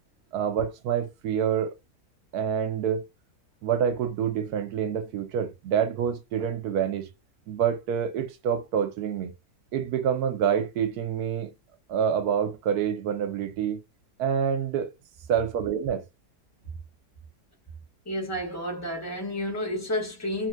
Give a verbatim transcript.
uh, what's my fear, and what I could do differently in the future. That ghost didn't vanish, but uh, it stopped torturing me. It became a guide teaching me uh, about courage, vulnerability, and self awareness. Yes, I got that. And you know, it's a strange